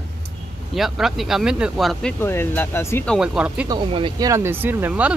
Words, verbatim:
Ya prácticamente el cuartito de la casita o el cuartito como le quieran decir de Marvel